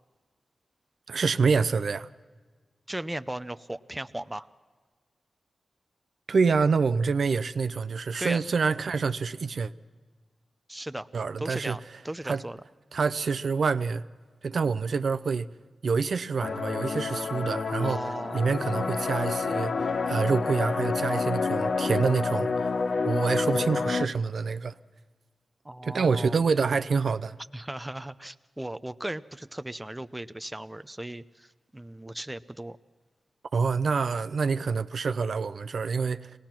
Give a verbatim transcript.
它是什么颜色的呀？就是面包那种黄偏黄吧？对呀，那我们这边也是那种，就是对呀，虽虽然看上去是一卷是的，儿的，但是都是这样，都是这样它做的。它其实外面，对，但我们这边儿会有一些是软的吧，有一些是酥的，然后里面可能会加一些呃肉桂啊，还有加一些那种甜的那种，我也说不清楚是什么的那个，对，但我觉得哦，味道还挺好的。我我个人不是特别喜欢肉桂这个香味儿，所以嗯，我吃的也不多。哦，那那你可能不适合来我们这儿，因为